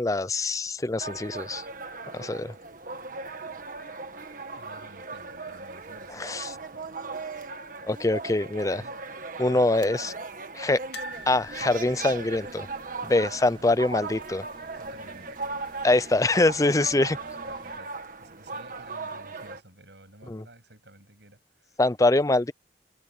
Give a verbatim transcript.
Las, sí, los incisos. Vamos a ver. Ok, ok, mira. Uno es G- A, Jardín Sangriento. B, Santuario Maldito. Ahí está. Sí, sí, sí. Sabía que era religioso, pero no me Mm. acordaba exactamente qué era. Santuario Maldito.